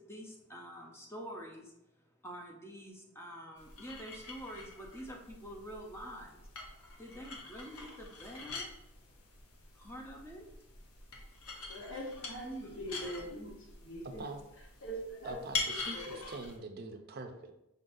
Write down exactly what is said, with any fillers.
These um, stories are these, um, yeah, they're stories, but these are people's real lives. Did they really get the better part of it? It's time to be there. Apostle Chief was telling you to do the perfect.